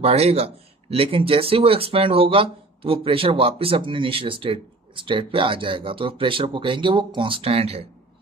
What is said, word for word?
बढ़ेगा, लेकिन जैसे ही वो एक्सपेंड होगा तो वो प्रेशर वापस अपने इनिशियल स्टेट स्टेट पे आ जाएगा। तो प्रेशर को कहेंगे वो कांस्टेंट है।